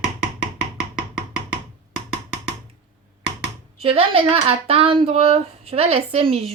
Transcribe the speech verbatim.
Je vais maintenant attendre, je vais laisser mijoter.